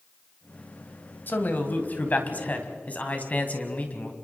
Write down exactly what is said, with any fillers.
Suddenly the lute threw back his head, his eyes dancing and leaping